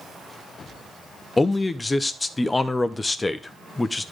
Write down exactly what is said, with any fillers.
Only exists the honor of the state, which is